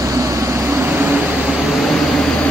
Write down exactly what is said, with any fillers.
(no speech)